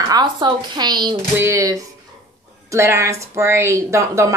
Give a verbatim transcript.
I also came with flat iron spray. Don't don't